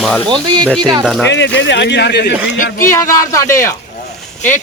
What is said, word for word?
माल बेहतरीन दाना इक्की हजार साढ़े आ